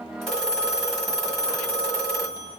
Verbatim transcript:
(no speech)